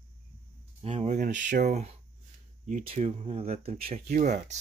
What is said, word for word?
And we're going to show YouTube, we're going to let them check you out.